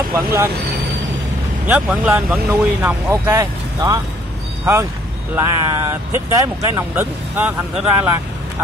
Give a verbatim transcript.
vẫn lên, nhớt vẫn lên, vẫn nuôi nòng ok đó, hơn là thiết kế một cái nòng đứng đó. Thành thử ra là